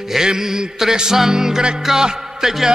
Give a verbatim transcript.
Entre sangre castellana